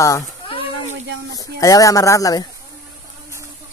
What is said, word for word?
Allá voy a amarrarla, ¿ves?